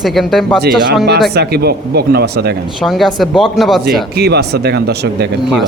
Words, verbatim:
Second time বাচ্চা সঙ্গে বাচ্চা কি বকনা বাচ্চা দেখেন, সঙ্গে আছে বকনা বাচ্চা। কি বাচ্চা দেখেন দর্শক, দেখেন কি বাচ্চা